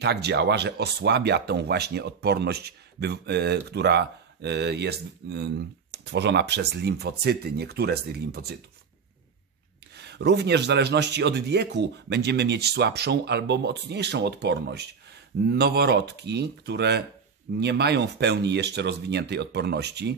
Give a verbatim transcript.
tak działa, że osłabia tą właśnie odporność, która jest tworzona przez limfocyty, niektóre z tych limfocytów. Również w zależności od wieku będziemy mieć słabszą albo mocniejszą odporność. Noworodki, które nie mają w pełni jeszcze rozwiniętej odporności,